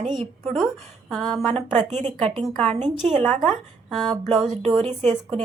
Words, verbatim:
కానీ ఇప్పుడు మనం ప్రతిదీ కటింగ్ కాడ నుంచి ఇలాగా బ్లౌజ్ డోరీస్ వేసుకునే